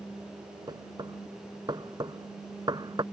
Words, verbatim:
(no speech)